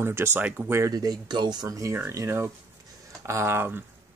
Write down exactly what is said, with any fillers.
of just like, where do they go from here, you know? Um,